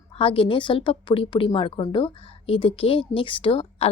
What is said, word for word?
ಹಾಗೆಯೇ ಸ್ವಲ್ಪ ಪುಡಿ ಪುಡಿ ಮಾಡಿಕೊಂಡು ಇದಕ್ಕೆ ನೆಕ್ಸ್ಟು